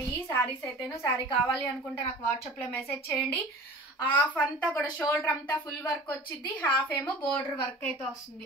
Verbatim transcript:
ఈ శారీస్ అయితేను శారీ కావాలి అనుకుంటే నాకు వాట్సాప్ లో మెసేజ్ చేయండి. హాఫ్ అంతా కూడా షోల్డర్ అంతా ఫుల్ వర్క్ వచ్చింది, హాఫ్ ఏమో బోర్డర్ వర్క్ అయితే వస్తుంది.